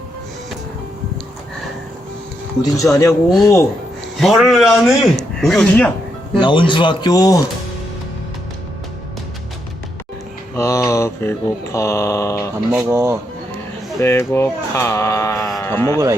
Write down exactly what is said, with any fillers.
어딘지 아냐고. 말을 왜 안 해? 여기 어디냐? 나온중학교. 아 배고파. 밥 먹어. 배고파. 밥 먹으라.